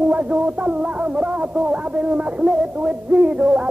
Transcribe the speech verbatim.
وشو طلق مراته قبل ما خلقت وتزيدوا